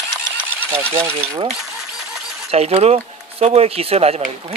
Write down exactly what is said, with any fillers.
자, 그 다음에 되고, 자, 이대로 서버에 기스가 나지 말고